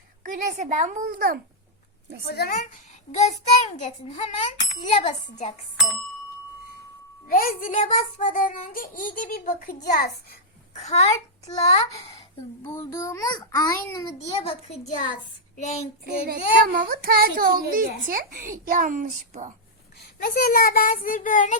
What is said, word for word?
Güneşi ben buldum. Mesela? O zaman göstermeyeceksin. Hemen zile basacaksın. Ve zile basmadan önce iyice bir bakacağız. Kartla bulduğumuz aynı mı diye bakacağız. Renkleri. Evet, ama bu tart olduğu için yanlış bu. Mesela ben size bir örnek